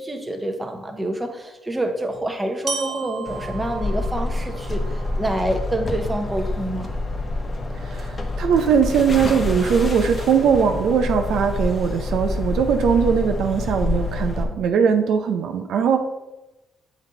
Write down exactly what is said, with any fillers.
拒绝对方吗？比如说，就是就或还是说就会用一种什么样的一个方式去来跟对方沟通呢？大部分现在就比如说，如果是通过网络上发给我的消息，我就会装作那个当下我没有看到。每个人都很忙，然后